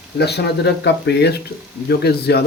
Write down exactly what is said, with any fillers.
लहसुन अदरक का पेस्ट जो कि ज़्यादा